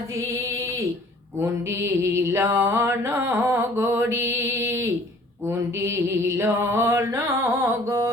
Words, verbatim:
কুণ্ডিল নগরী কুণ্ডিল নগরী।